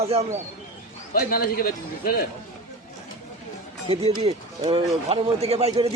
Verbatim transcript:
আছে আমরা ওই মেলা শিখে বেঁচে ঘরের মধ্যে থেকে বাই করে